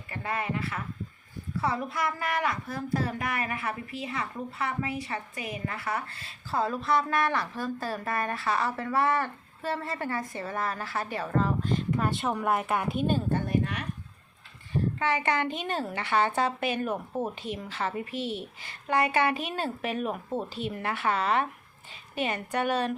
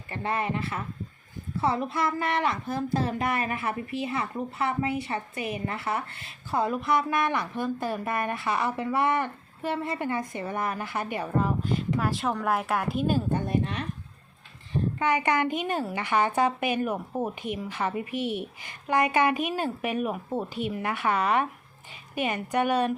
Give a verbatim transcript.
กันได้นะคะขอรูปภาพหน้าหลังเพิ่มเติมได้นะคะพี่ๆหากรูปภาพไม่ชัดเจนนะคะขอรูปภาพหน้าหลังเพิ่มเติมได้นะคะเอาเป็นว่าเพื่อไม่ให้เป็นการเสียเวลานะคะเดี๋ยวเรามาชมรายการที่หนึ่งกันเลยนะรายการที่หนึ่งนะคะจะเป็นหลวงปู่ทิมค่ะพี่ๆรายการที่หนึ่งเป็นหลวงปู่ทิมนะคะเหรียญเจริญ